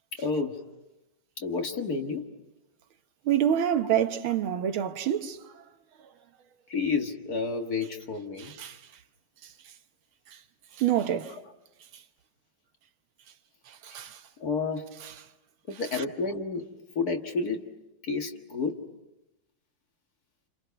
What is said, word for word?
Oh, what's the menu? We do have veg and non veg options. Please uh, wait for me. Noted. Uh, does the aeroplane food actually taste good?